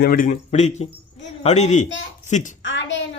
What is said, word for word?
ഇവിടെ ഇരുന്ന് ഇവിടെ ഇരിക്കും അവിടെ ഇരി സിറ്റ്